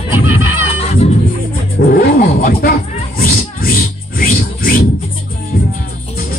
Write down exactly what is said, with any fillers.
Oh, ahí está.